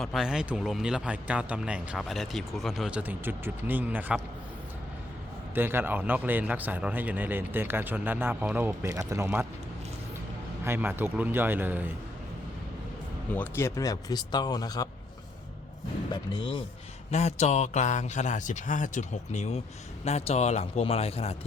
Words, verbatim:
ปลอดภัยให้ถุงลมนิรภัยเก้าตำแหน่งครับ Adaptive Cruise Control จะถึงจุดจุดนิ่งนะครับเตือนการออกนอกเลนรักษารถให้อยู่ในเลนเตือนการชนด้านหน้าพร้อมระบบเบรกอัตโนมัติให้มาทุกรุ่นย่อยเลยหัวเกียร์เป็นแบบคริสตัลนะครับแบบนี้หน้าจอกลางขนาด สิบห้าจุดหก นิ้วหน้าจอหลังพวงมาลัยขนาด